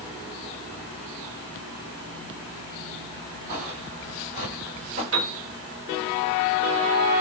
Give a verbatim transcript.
(no speech)